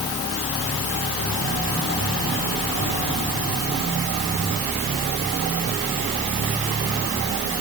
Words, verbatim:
(no speech)